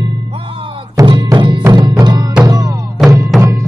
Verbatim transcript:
(no speech)